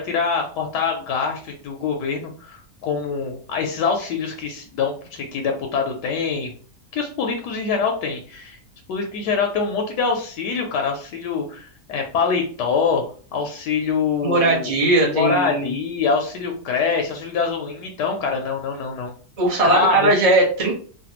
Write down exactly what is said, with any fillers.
tirar, cortar gastos do governo, como esses auxílios que dão, que deputado tem, que os políticos em geral têm. Os políticos em geral têm um monte de auxílio, cara, auxílio é, paletó, auxílio moradia, moradia tem... auxílio creche, auxílio gasolina, então, cara, não, não, não, não. O salário do cara já é trinta